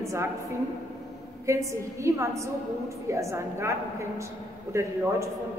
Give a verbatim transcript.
sagt Fink, kennt sich niemand so gut, wie er seinen Garten kennt oder die Leute von